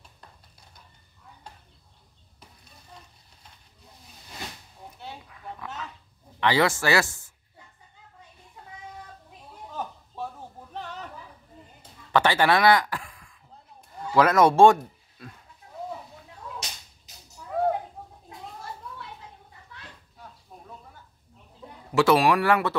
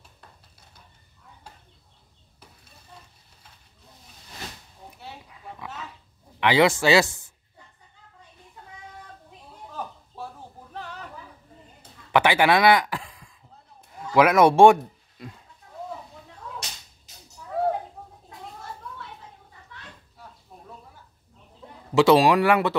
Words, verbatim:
Ayos, ayos. Patay tanan na. Wala na ubod. Butongon lang, butongon.